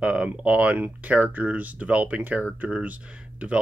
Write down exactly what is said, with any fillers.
um, on characters, developing characters,